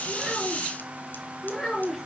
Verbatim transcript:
Mouse. Mouse.